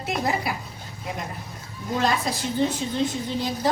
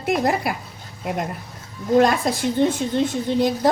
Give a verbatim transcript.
ते बरं का. हे बघा गुळ असा शिजून शिजून शिजून एकदम